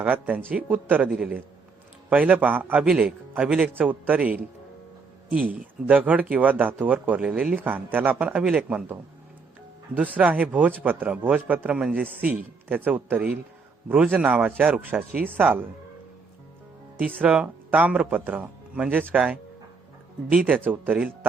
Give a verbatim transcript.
भागात त्यांची उत्तरं दिलेली आहेत. पहिलं पहा, अभिलेख. अभिलेखचं उत्तर येईल ई, दगड किंवा धातूवर कोरलेले लिखाण, त्याला आपण अभिलेख म्हणतो. दुसरं आहे भोजपत्र. भोजपत्र म्हणजे सी, त्याचं उत्तर येईल भृज नावाच्या वृक्षाची साल. तिसरं ताम्रपत्र म्हणजेच काय, डी, त्याचं उत्तर येईल